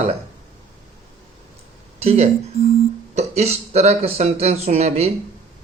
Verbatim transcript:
ठीक है। तो इस तरह के सेंटेंस में भी